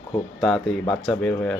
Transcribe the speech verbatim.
খুব তাড়াতাড়ি বাচ্চা বের হয়ে আসে।